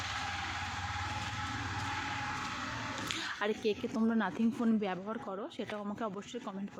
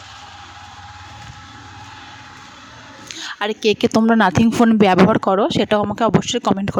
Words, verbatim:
আর কে কে তোমরা nothing phone ব্যবহার করো সেটাও আমাকে অবশ্যই কমেন্ট করো।